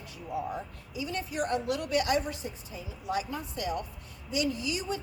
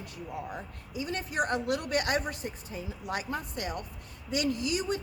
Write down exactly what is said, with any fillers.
you are, even if you're a little bit over sixteen, like myself, then you would